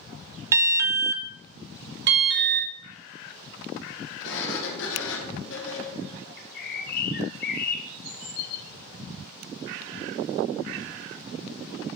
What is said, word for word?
(no speech)